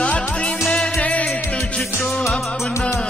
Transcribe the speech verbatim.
साथ मेरे तुझको अपना